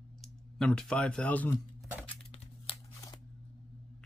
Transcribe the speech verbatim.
Number to five thousand.